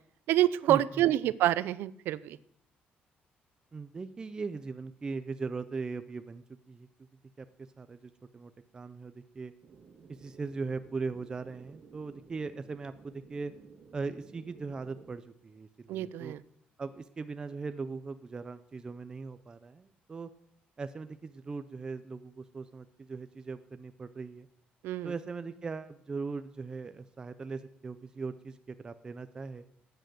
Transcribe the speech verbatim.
लेकिन छोड़ क्यों हुँ। नहीं पा रहे हैं फिर भी? हुँ, देखिए ये एक जीवन की एक ज़रूरत है अब ये बन चुकी है क्योंकि देखिए आपके सारे जो छोटे-मोटे काम हैं वो देखिए इसी से जो है पूरे हो जा रहे हैं। तो देखिए ऐसे में आपको देखिए अ, इसी की जो है आदत पड़ चुकी है ये इसीलिए। तो तो है। अब इसके बिना जो है लोगों का गुज़ारा चीज़ों में नहीं हो पा रहा है। तो ऐसे में देखिए ज़रूर जो है लोगों को सोच समझ के जो है चीज़ें अब करनी पड़ रही है। तो हुँ। ऐसे में देखिए आप ज़रूर जो है सहायता ले सकते हो किसी और चीज़ की अगर आप लेना चाहें।